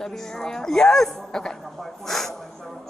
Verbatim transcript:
W area? Yes! Okay.